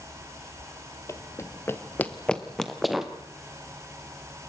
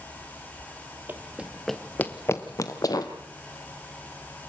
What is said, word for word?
(no speech)